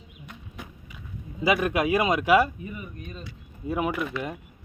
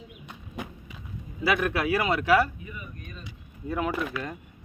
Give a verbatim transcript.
இந்த இருக்கா ஈரமா இருக்கா? ஈரம் இருக்கு ஈரம் ஈரம் மட்டும் இருக்கு.